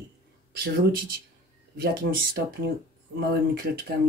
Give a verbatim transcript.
przywrócić w jakimś stopniu małymi kroczkami